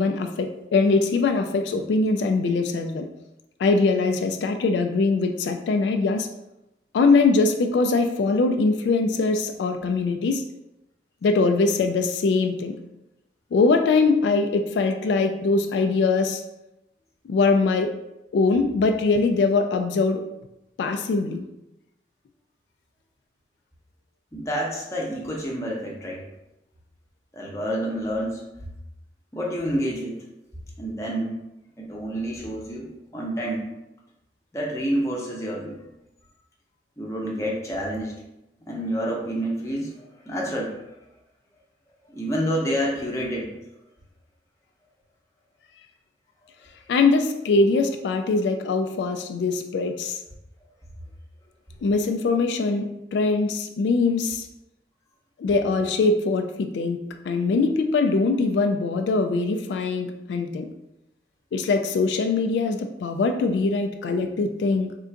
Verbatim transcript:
even affect and it's even affects opinions and beliefs as well. I realized I started agreeing with certain ideas online just because I followed influencers or communities that always said the same thing. Over time I it felt like those ideas were my own, but really they were observed passively. That's the echo chamber effect, right? The algorithm learns what you engage with, and then it only shows you content that reinforces your view. You don't get challenged, and your opinion feels natural, even though they are curated. And the scariest part is like how fast this spreads. Misinformation, trends, memes, they all shape what we think, and many people don't even bother verifying anything. It's like social media has the power to rewrite collective think